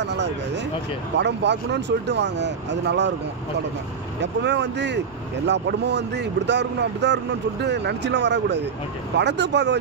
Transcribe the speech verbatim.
நல்லா இருக்காது. படம் பார்க்கணும்னு சொல்லிட்டு வாங்க, அது நல்லா இருக்கும் படம் தான். எப்பவுமே வந்து எல்லா படமும் வந்து இப்படித்தான் இருக்கணும் அப்படித்தான் இருக்கணும்னு சொல்லிட்டு நினச்சிலாம் வரக்கூடாது. படத்தை பார்க்க